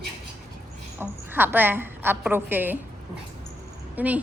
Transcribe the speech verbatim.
Oh, hot eh, approke. Ini.